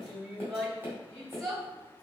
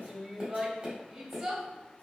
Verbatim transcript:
Do you like pizza?